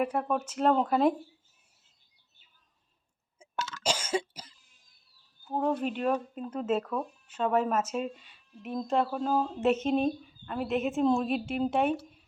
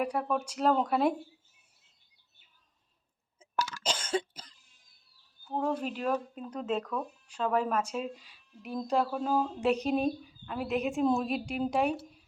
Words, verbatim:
অপেক্ষা করছিলাম ওখানেই। পুরো ভিডিও কিন্তু দেখো সবাই। মাছের ডিম তো এখনও দেখিনি, আমি দেখেছি মুরগির ডিমটাই